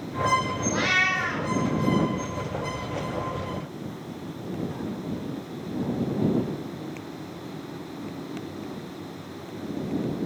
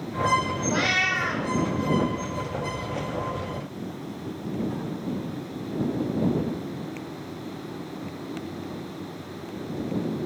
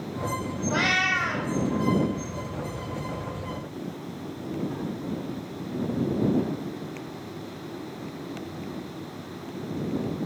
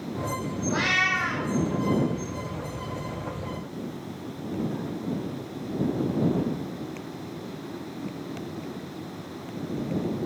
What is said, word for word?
(no speech)